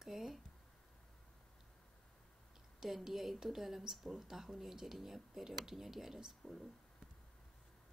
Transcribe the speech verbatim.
Oke. Dan dia itu dalam sepuluh tahun ya, jadinya periodenya dia ada sepuluh.